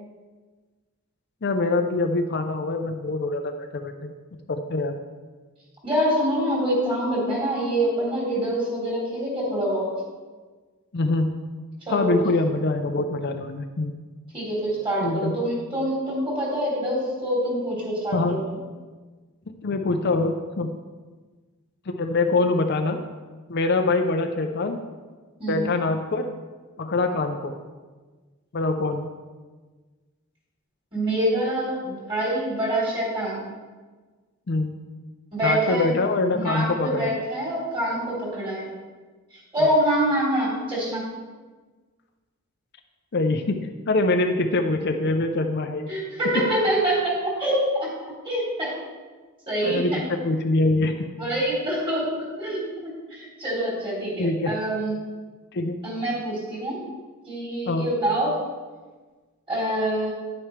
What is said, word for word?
यार मेरा भी अभी खाना हुआ है, मैं बोर हो रहा था बैठे बैठे, कुछ करते हैं यार। यार सुनो ना, वो एक काम करते हैं ना, ये अपन ना रिडल्स वगैरह खेले क्या थोड़ा बहुत। हम्म। हाँ चलो बिल्कुल यार, मजा आएगा, बहुत मजा आने वाला है। हम्म, ठीक है, फिर स्टार्ट ठीक करो। है। तुम तुम तुमको पता है रिडल्स, तो तुम पूछो, हाँ स्टार्ट हाँ, करो तुम। ठीक है मैं पूछता हूँ। हाँ, ठीक है, मैं कौन हूँ बताना। मेरा भाई बड़ा शैतान, हम्म। बैठा नाक पर, पकड़ा कान को। बताओ कौन हूँ। मेरा भाई बड़ा शैतान, हम्म, नाक बैठा पे है, बैठा है और ना कान को नाक पे पकड़ा है। बैठा है और कान को पकड़ा है। ओ हाँ हाँ हाँ हाँ, चश्मा। सही। अरे मैंने भी किससे पूछे थे, मेरे चश्मा है ही। मैंने सही भी है। किससे पूछ लिया ये। वही तो। चलो अच्छा ठीक है। ठीक है। अम, ठीक है। अब मैं पूछती हूँ कि हाँ। ये बताओ,